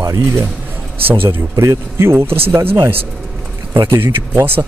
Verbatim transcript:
Marília, São José do Rio Preto e outras cidades mais, para que a gente possa